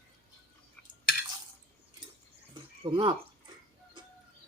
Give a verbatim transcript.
ถั่วงอก